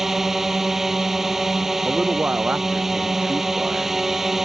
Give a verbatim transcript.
A little while after came Truthfire.